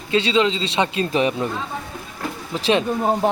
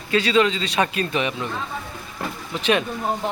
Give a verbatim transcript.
KG ধরে যদি শাক কিনতে হয় আপনাকে, বুঝছেন।